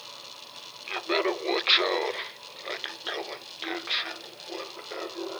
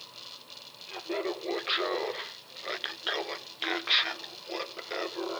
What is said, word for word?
You better watch out. I can come and get you whenever.